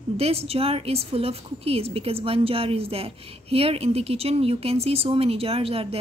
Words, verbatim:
This jar is full of cookies because one jar is there. Here in the kitchen you can see so many jars are there.